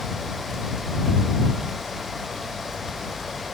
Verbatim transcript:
(no speech)